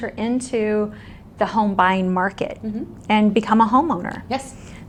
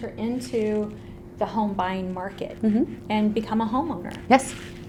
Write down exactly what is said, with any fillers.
into the home buying market mm-hmm. and become a homeowner. Yes.